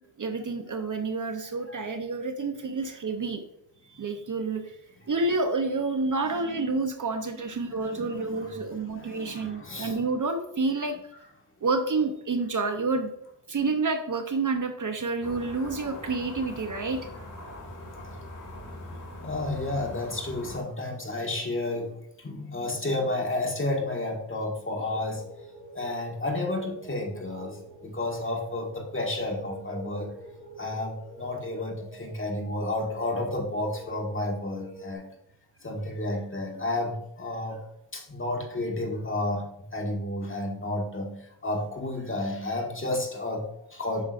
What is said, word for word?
everything uh, when you are so tired, everything feels heavy. Like you'll you'll you not only lose concentration, you also lose motivation, and you don't feel like working in joy. You're feeling like working under pressure. You lose your creativity, right? Ah, yeah, that's true. Sometimes I share, uh, stare my I stare at my laptop for hours, and unable to think uh, because of uh, the pressure of my work. I am not able to think anymore out out of the box from my work and something like that. I am uh, not creative uh, anymore and not uh, a cool guy. I am just a